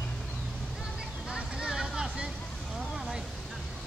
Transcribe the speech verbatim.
Nah, sini dari atas ya. Oh, naik.